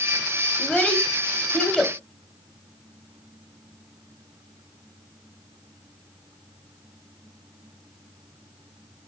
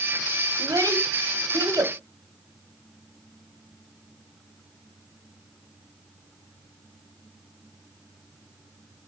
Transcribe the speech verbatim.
You ready? Here we go.